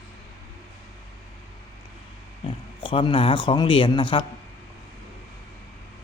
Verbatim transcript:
ความหนาของเหรียญนะครับ